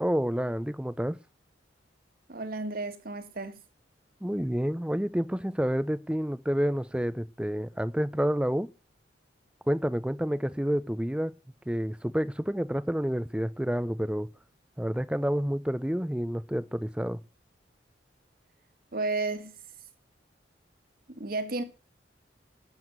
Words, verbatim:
Hola Andy, ¿cómo estás? Hola Andrés, ¿cómo estás? Muy bien. Oye, tiempo sin saber de ti, no te veo, no sé, desde antes de entrar a la U. Cuéntame, cuéntame qué ha sido de tu vida, que supe, supe que entraste a la universidad a estudiar algo, pero la verdad es que andamos muy perdidos y no estoy actualizado. Pues ya tiene